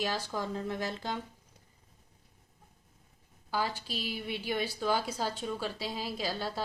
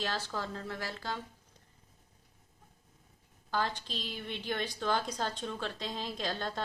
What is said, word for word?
रियाज corner में welcome. आज की वीडियो इस दुआ के साथ शुरू करते हैं कि अल्लाह ताला